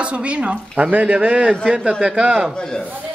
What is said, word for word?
Su vino. Amelia, ven, siéntate acá.